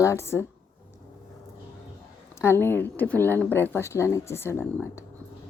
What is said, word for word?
Salads అన్నీ టిఫిన్లని బ్రేక్ఫాస్ట్లని ఇచ్చేసాడు అనమాట.